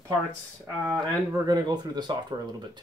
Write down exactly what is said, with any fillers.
parts, uh, and we're going to go through the software a little bit too.